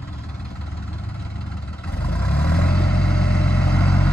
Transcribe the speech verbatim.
(no speech)